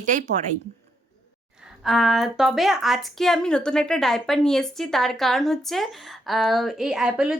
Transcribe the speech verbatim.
এটাই পরাই। তবে আজকে আমি নতুন একটা ডাইপার নিয়ে এসেছি, তার কারণ হচ্ছে এই অ্যাপেলো